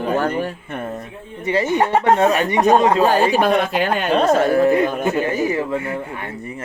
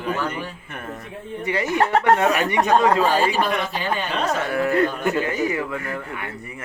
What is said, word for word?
uang we. Heeh. Jika iya bener anjing setuju. Aya ti baheula kele aya saya. Iya bener anjing.